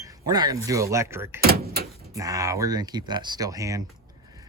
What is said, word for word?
We're not going to do electric. Nah, we're going to keep that still hand